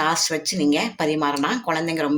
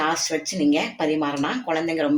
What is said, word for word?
sauce வச்சு நீங்கள் பரிமாறினா குழந்தைங்க ரொம்ப